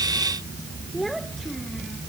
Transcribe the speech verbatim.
Your turn.